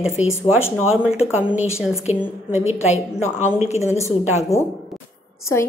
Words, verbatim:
இந்த face wash normal to combinational skin maybe try அவங்களுக்கு இது வந்து சூட் ஆகும். ஸோ